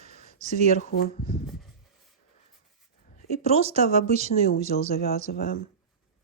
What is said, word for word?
сверху. И просто в обычный узел завязываем.